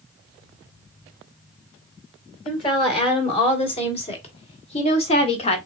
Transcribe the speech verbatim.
Him fella Adam all the same sick. He no savvy cut.